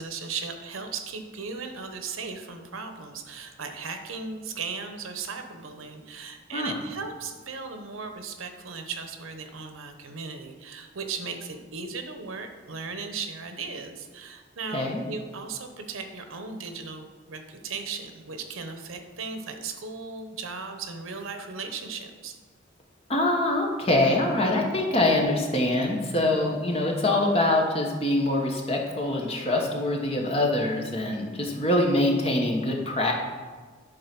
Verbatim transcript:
Citizenship helps keep you and others safe from problems like hacking, scams, or cyberbullying, and it Hmm. helps build a more respectful and trustworthy online community, which makes it easier to work, learn, and share ideas. Now, Okay. you also protect your own digital reputation, which can affect things like school, jobs, and real life relationships. Ah, okay. All right. I think I understand. So, you know, it's all about just being more respectful and trustworthy of others and just really maintaining good practice.